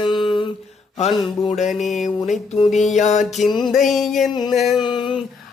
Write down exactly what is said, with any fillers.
அன்புடனே உனை துதியா சிந்தை என்ன